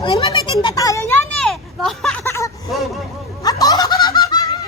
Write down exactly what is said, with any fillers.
Ay, naman may tinda tayo yan eh. Ato!